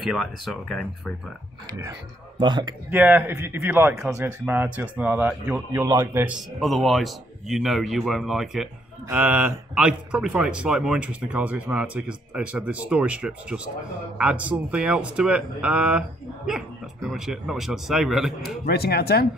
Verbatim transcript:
if you like this sort of game, free play. Yeah. Mark? Yeah, if you if you like Cards Against Humanity or something like that, you'll you'll like this. Otherwise, you know you won't like it. Uh, I probably find it slightly more interesting than Cards Against Humanity because, as I said, the story strips just add something else to it. Uh, yeah, that's pretty much it. Not much else to say, really. Rating out of ten?